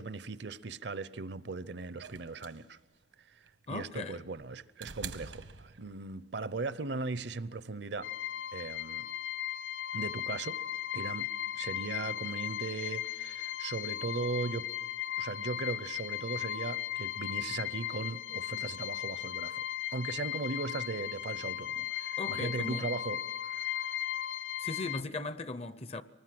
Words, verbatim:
beneficios fiscales que uno puede tener en los primeros años. Y okay. esto, pues bueno, es, es complejo. Para poder hacer un análisis en profundidad eh, de tu caso, Irán, sería conveniente, sobre todo, yo, o sea, yo creo que sobre todo sería que vinieses aquí con ofertas de trabajo bajo el brazo. Aunque sean, como digo, estas de, de falso autónomo. Okay, Imagínate como... que tu trabajo... Sí, sí, básicamente como quizá